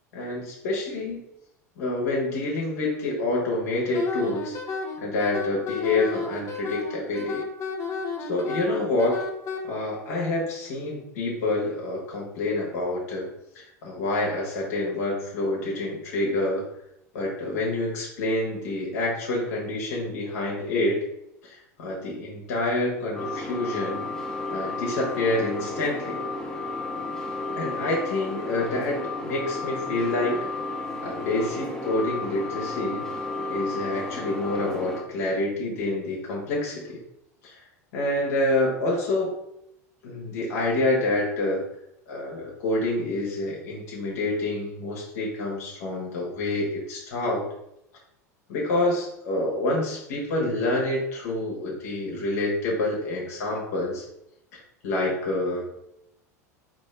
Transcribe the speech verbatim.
And especially uh, when dealing with the automated tools that uh, behave unpredictably. So, you know what? Uh, I have seen people uh, complain about uh, uh, why a certain workflow didn't trigger, but when you explain the actual condition behind it, uh, the entire confusion uh, disappeared instantly. And I think uh, that makes me feel like a basic coding literacy is actually more about clarity than the complexity. And uh, also, mm, the idea that uh, uh, coding is uh, intimidating mostly comes from the way it's taught. Because uh, once people learn it through the relatable examples, like uh,